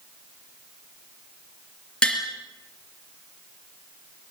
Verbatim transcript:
(no speech)